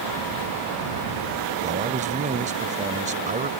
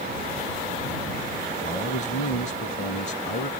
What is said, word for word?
That was unanimous performance out.